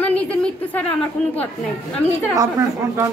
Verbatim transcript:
আমার নিজের মৃত্যু ছাড়া আমার কোনো পথ নেই। আমি নিজের